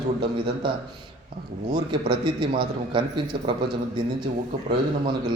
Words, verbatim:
చూడడం ఇదంతా ఊరికే ప్రతీతి మాత్రం కనిపించే ప్రపంచం. దీని నుంచి ఒక్క ప్రయోజనం మనకు